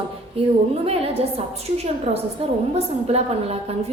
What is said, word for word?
இது ஒன்றுமே இல்லை, ஜஸ்ட் சப்ஸ்டியூஷன் ப்ராசஸ் தான். ரொம்ப சிம்பிளாக பண்ணலாம். கன்ஃபியூ